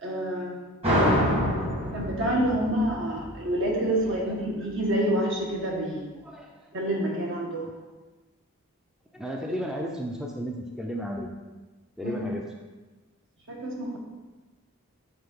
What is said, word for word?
آه، كان بتاع اللي هما الولاد كده الصغيرين، بيجي زي وحش كده بيحتل المكان عندهم. انا تقريبا عرفت المسلسل اللي انت بتتكلمي عليه، تقريبا عرفته. مش فاكرة اسمه خالص.